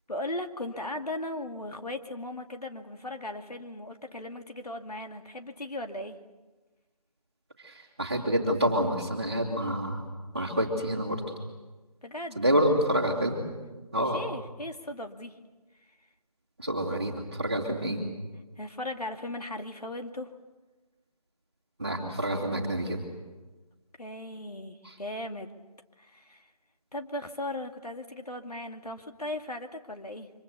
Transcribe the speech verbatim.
بقولك كنت قاعدة انا واخواتي وماما كده بنتفرج على فيلم وقلت اكلمك تيجي تقعد معانا، تحب تيجي ولا ايه؟ أحب جدا طبعا، بس أنا قاعد مع مع إخواتي هنا برضه. بجد؟ تصدقي برضه بتفرج على فيلم؟ ايه ايه آه. الصدف دي؟ صدف غريبة، بتفرج على فيلم إيه؟ هنتفرج على فيلم الحريفة وانتو؟ لا، إحنا بنتفرج على فيلم أجنبي كده. اوكي جامد. طب يا خسارة، انا كنت عايزاك تيجي تقعد معانا، انت مبسوط طيب في قعدتك ولا ايه؟